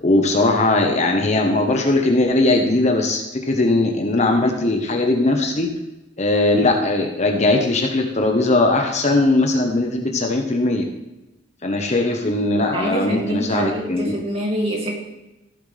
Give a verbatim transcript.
وبصراحه يعني هي ما اقدرش اقول لك ان هي رجعت جديده، بس فكره ان ان انا عملت الحاجه دي بنفسي، آه لا رجعت لي شكل الترابيزه احسن مثلا بنسبه سبعين في المية. فانا شايف ان لا انا عارف ممكن انت اساعدك في اللي في دي. دماغي